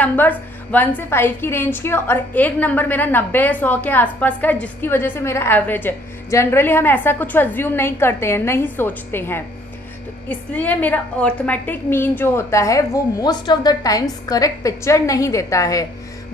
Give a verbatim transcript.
Numbers one से five की range की और एक नंबर मेरा नब्बे या सौ के आसपास का है, जिसकी वजह से मेरा एवरेज है। जनरली हम ऐसा कुछ अज्यूम नहीं करते हैं, नहीं सोचते हैं, तो इसलिए मेरा अर्थमेटिक मीन जो होता है वो most of the times correct picture नहीं देता है।